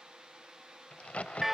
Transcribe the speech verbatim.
(no speech)